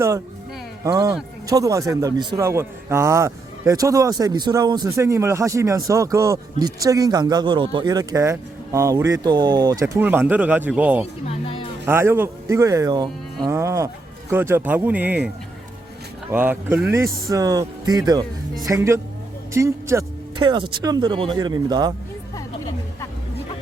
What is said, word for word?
아들? 네. 어, 초등학생, 초등학생들 미술학원. 아, 네, 초등학생 미술학원 선생님을 하시면서 그 미적인 감각으로 또 이렇게 어, 우리 또 제품을 만들어 가지고. 아, 요거 이거예요. 아, 그 저 바구니. 와, 글리스 디드 생전 진짜 태어나서 처음 들어보는 이름입니다.